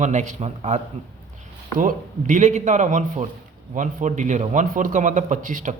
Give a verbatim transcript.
Next month. तो delay कितना हो रहा है, one fourth one fourth delay हो रहा है। वन फोर्थ का मतलब पच्चीस टक्का